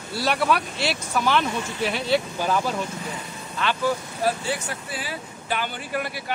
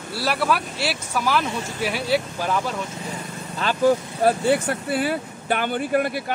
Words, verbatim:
लगभग एक समान हो चुके हैं, एक बराबर हो चुके हैं। आप देख सकते हैं डामरीकरण के